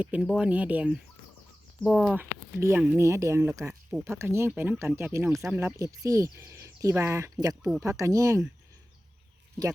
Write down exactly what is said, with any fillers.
เป็นบ่อแหนแดงบ่อเลี้ยงแหนแดงแล้วก็ปลูกผักกระแยงไปน้ำกันจ้าพี่น้องสำหรับเอฟซีที่ว่าอยากปลูกผักกระแยงอยาก